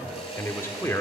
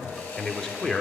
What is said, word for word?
and it was clear